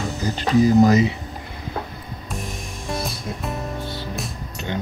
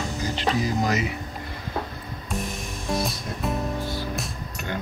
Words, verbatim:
H D M I